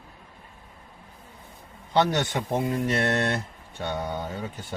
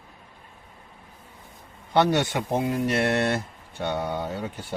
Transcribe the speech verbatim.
한여섯 볶는 예. 자, 이렇게 해서